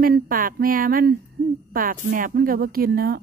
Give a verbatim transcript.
เป็นปากแม่มันปากแหนบมันก็บ่กินเนาะ